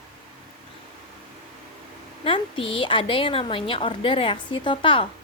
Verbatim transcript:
Nanti ada yang namanya order reaksi total.